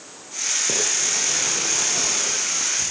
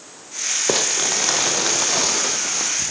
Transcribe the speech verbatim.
(no speech)